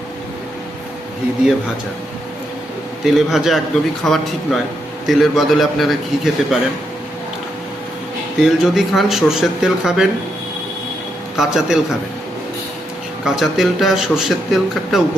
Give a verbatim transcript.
ঘি দিয়ে ভাজা। তেলে ভাজা একদমই খাওয়া ঠিক নয়, তেলের বদলে আপনারা ঘি খেতে পারেন। তেল যদি খান সর্ষের তেল খাবেন, কাঁচা তেল খাবেন। কাঁচা তেলটা সর্ষের তেলটা